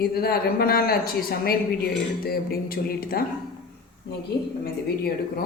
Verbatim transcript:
இதுதான் ரொம்ப நாள் ஆச்சு சமையல் வீடியோ எடுத்து அப்படின்னு சொல்லிட்டு தான் இன்றைக்கி நம்ம இந்த வீடியோ எடுக்கிறோம்.